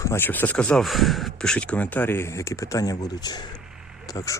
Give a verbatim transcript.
Наче все сказав. Пишіть коментарі, які питання будуть. Так що